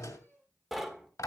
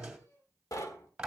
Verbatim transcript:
(no speech)